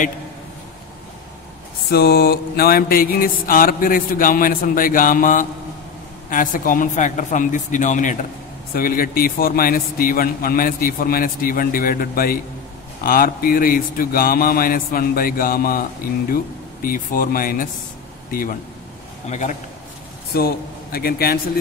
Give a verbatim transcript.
Right. So now I am taking this rp raised to gamma minus one by gamma as a common factor from this denominator. So we will get T four minus T one, one minus T four minus T one divided by rp raised to gamma minus one by gamma into T four minus T one. Am I correct? So I can cancel this.